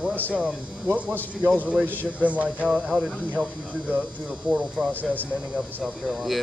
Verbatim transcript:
What's um what, what's y'all's relationship been like? How how did he help you through the through the portal process and ending up in South Carolina? Yeah.